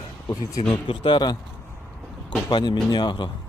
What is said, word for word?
офіційного імпортера компанія Міні-Агро.